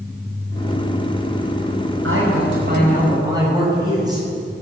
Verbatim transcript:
I want to find out what my work is.